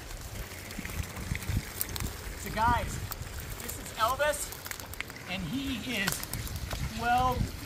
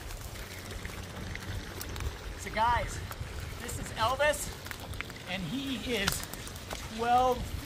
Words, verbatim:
So guys, this is Elvis, and he is twelve